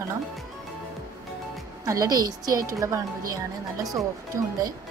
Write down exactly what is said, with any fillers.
നല്ല ടേസ്റ്റി ആയിട്ടുള്ള പഴംപൊരിയാണ്, നല്ല സോഫ്റ്റും ഉണ്ട്.